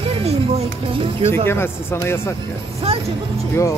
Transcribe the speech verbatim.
Miyim bu ekranı? Çekemezsin, sana yasak ya. Sadece bunu çek. Yok.